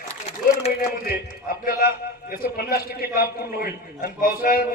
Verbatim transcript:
दोन महिन्यामध्ये आपल्याला त्याचं पन्नास टक्के काम पूर्ण होईल आणि पावसाळ्यात